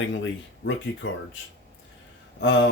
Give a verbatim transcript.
rookie cards. Um,